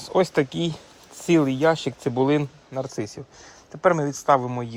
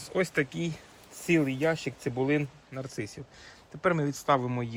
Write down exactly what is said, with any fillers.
Ось такий цілий ящик цибулин нарцисів. Тепер ми відставимо їх